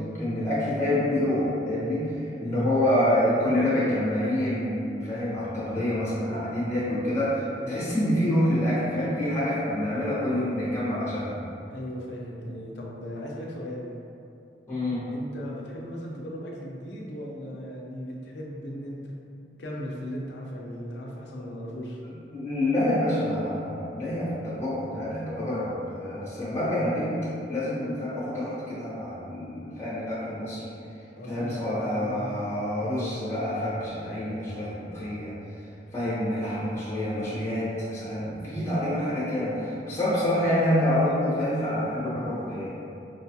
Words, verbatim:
يمكن الاكل ده بيروح، فاهمني؟ اللي هو كلنا متجمعين، فاهم؟ على الطبليه مثلا قاعدين ناكل كده، تحس ان في روح للاكل، فاهم؟ في حاجه احنا بنعملها كل يوم بنتجمع عشانها. ايوه فاهم. إيه طب عايز اسالك سؤال. امم انت بتحب مثلا تجرب اكل جديد، ولا يعني بتحب ان انت تكمل في اللي انت عارفه؟ يعني اللي عارفه احسن من اللي معرفوش. لا يا باشا، انا ليا في التجربه، انا احب اجرب. بس لما برجع البيت لازم، فاهم، اخد راحتي كده مع ال- فاهم، الاكل المصري. اه فاهم؟ سواء بقى رز بقى، فاهم، بشعريه، شويه ملوخيه، فاهم، لحمه مشويه، مشويات، يا سلام، في تعظيم الحاجات يعني. بس انا بصراحه يعني ارجع برضه، فاهم، انا بحب اجربه تاني.